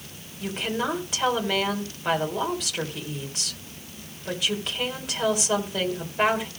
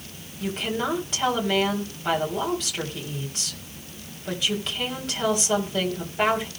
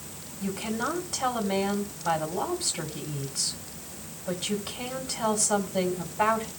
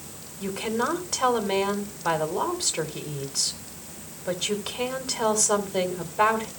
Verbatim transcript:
You cannot tell a man by the lobster he eats, but you can tell something about him